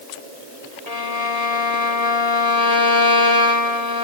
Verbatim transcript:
(no speech)